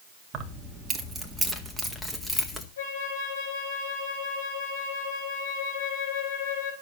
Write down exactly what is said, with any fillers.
(no speech)